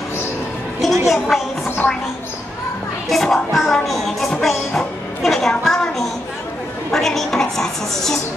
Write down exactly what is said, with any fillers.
Can you give wave support me? Just follow me and just wave. Here we go, follow me. We're gonna be princesses. Just